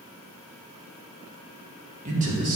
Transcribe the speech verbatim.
into this